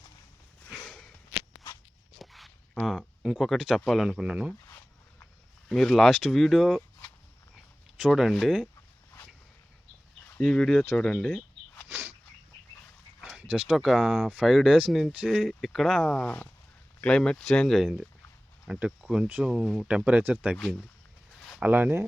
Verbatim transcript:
ఇంకొకటి చెప్పాలనుకున్నాను, మీరు లాస్ట్ వీడియో చూడండి, ఈ వీడియో చూడండి. జస్ట్ ఒక ఫైవ్ డేస్ నుంచి ఇక్కడ క్లైమేట్ చేంజ్ అయింది, అంటే కొంచెం టెంపరేచర్ తగ్గింది. అలానే